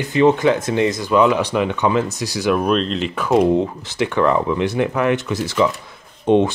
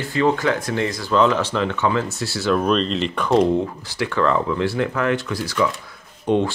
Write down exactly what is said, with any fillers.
If you're collecting these as well, let us know in the comments. This is a really cool sticker album, isn't it, Paige? Because it's got all